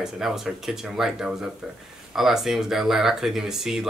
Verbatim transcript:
So that was her kitchen light that was up there. All I seen was that light. I couldn't even see like